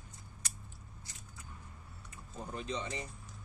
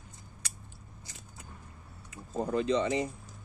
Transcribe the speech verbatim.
Kuah rojak ni